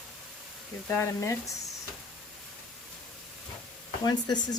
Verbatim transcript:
Give that a mix. Once this is